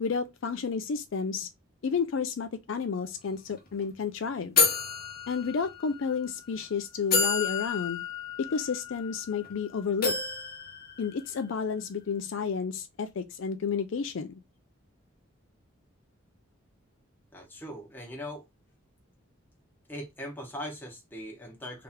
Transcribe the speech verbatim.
Without functioning systems, even charismatic animals can sur- I mean can thrive. And without compelling species to rally around, ecosystems might be overlooked. And it's a balance between science, ethics, and communication. That's true. And you know, it emphasizes the interconnection